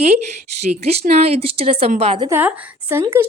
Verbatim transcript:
ಶ್ರೀಕೃಷ್ಣ ಯುಧಿಷ್ಠಿರ ಸಂವಾದದ ಸಂಕಷ್ಟ